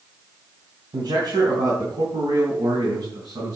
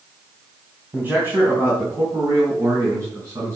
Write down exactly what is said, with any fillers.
Conjecture about the corporeal organs of some